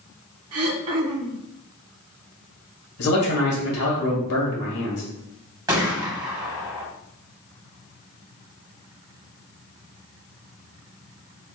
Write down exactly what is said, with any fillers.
His electronized metallic robe burned my hands.